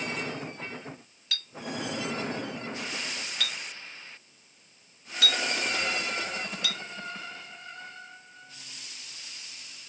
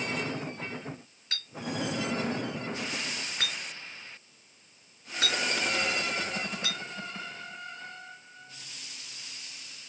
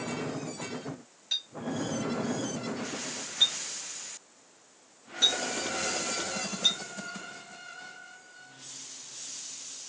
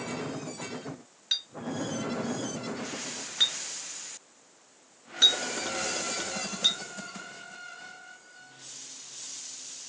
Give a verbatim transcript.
(no speech)